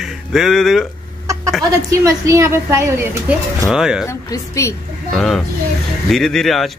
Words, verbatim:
देखो देखो देखो बहुत अच्छी मछली यहाँ पे फ्राई हो रही है, देखिए। हाँ यार, एकदम क्रिस्पी। हाँ, धीरे धीरे आंच